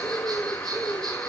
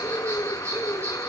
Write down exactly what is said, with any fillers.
(no speech)